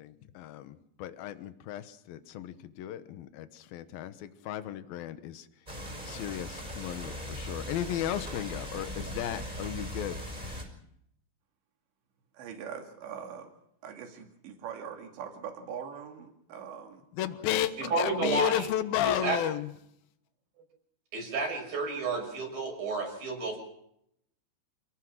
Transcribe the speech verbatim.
Um, but I'm impressed that somebody could do it, and that's fantastic. five hundred grand is serious money for sure. Anything else, Gringo, or is that, are you good? Hey guys, uh, I guess you you probably already talked about the ballroom. Um, the big, the beautiful ballroom. Is that a thirty-yard field goal or a field goal